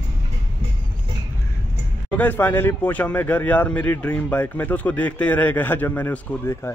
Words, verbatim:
तो guys finally पहुंचा मैं घर यार मेरी ड्रीम बाइक में, तो उसको देखते ही रह गया जब मैंने उसको देखा है।